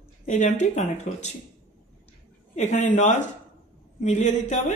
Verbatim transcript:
এই র্যামটি কানেক্ট করছি। এখানে নয়েজ মিলিয়ে দিতে হবে।